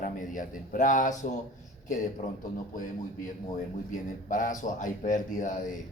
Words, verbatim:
a medial del brazo, que de pronto no puede muy bien, mover muy bien el brazo, hay pérdida de,